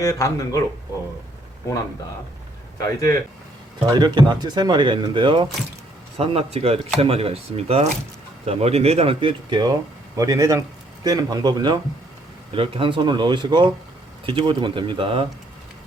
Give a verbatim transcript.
닿는 걸 어, 원합니다. 자, 이제 자 이렇게 낙지 세 마리가 있는데요. 산낙지가 이렇게 세 마리가 있습니다. 자, 머리 내장을 떼줄게요. 머리 내장 떼는 방법은요, 이렇게 한 손을 넣으시고 뒤집어 주면 됩니다.